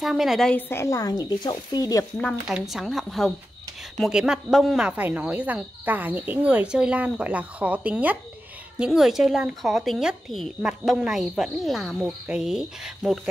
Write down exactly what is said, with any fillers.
Sang bên ở đây sẽ là những cái chậu phi điệp năm cánh trắng họng hồng. Một cái mặt bông mà phải nói rằng cả những cái người chơi lan gọi là khó tính nhất, những người chơi lan khó tính nhất thì mặt bông này vẫn là một cái một cái